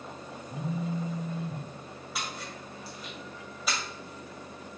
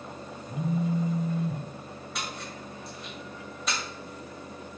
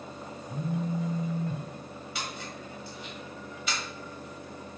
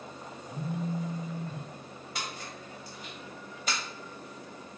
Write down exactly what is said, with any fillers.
(no speech)